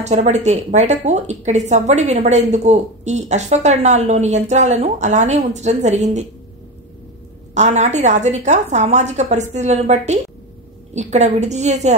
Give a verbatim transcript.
చొరబడితే బయటకు ఇక్కడి సవ్వడి వినబడేందుకు ఈ అశ్వకర్ణాల్లోని యంత్రాలను అలానే ఉంచడం జరిగింది. ఆనాటి రాజరిక సామాజిక పరిస్థితులను బట్టి ఇక్కడ విడిది చేసే